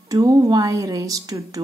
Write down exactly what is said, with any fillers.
two y raised to two